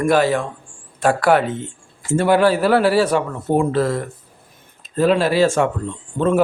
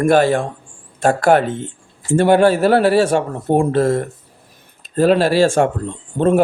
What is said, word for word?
வெங்காயம், தக்காளி இந்த மாதிரிலாம் இதெல்லாம் நிறையா சாப்பிட்ணும். பூண்டு இதெல்லாம் நிறையா சாப்பிட்ணும். முருங்கை